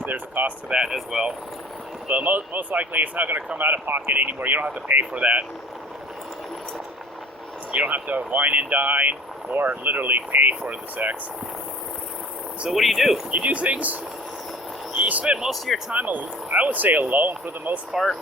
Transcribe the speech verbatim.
there's a cost to that as well. But most, most likely it's not going to come out of pocket anymore. You don't have to pay for that. You don't have to wine and dine or literally pay for the sex. So what do you do? You do things, you spend most of your time, I would say, alone for the most part.